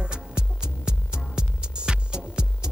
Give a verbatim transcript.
(no speech)